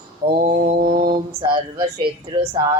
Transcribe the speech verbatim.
ओम सर्वशत्रु